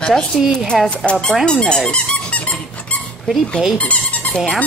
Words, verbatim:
Dusty has a brown nose. Pretty baby. Say, I'm